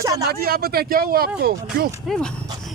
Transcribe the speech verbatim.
अच्छा जी आप बताएं क्या हुआ आपको? क्यों